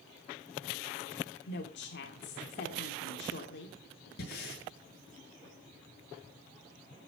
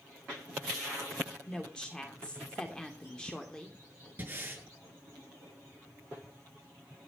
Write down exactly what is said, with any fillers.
No chance, said Anthony shortly.